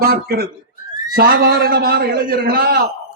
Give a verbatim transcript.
பார்க்கிறது. சாதாரணமான இளைஞர்களா